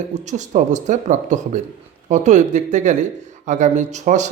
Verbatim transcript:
উচ্চস্থ অবস্থায় প্রাপ্ত হবেন। অতএব দেখতে গেলে আগামী ছ